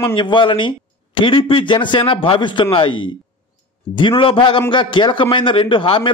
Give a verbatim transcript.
ఇవ్వాలని టీడీపీ జనసేన భావిస్తున్నాయి. దీనిలో భాగంగా కీలకమైన రెండు హామీలు